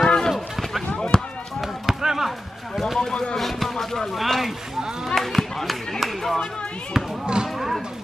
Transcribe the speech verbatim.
Nice.